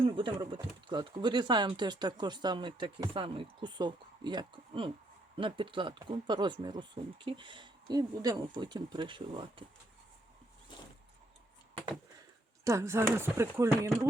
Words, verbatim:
Ми будемо робити підкладку. Вирізаємо теж також самий такий самий кусок, як ну, на підкладку по розміру сумки. І будемо потім пришивати. Так, зараз приколюємо руку.